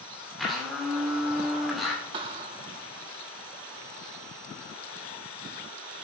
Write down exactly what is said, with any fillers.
(no speech)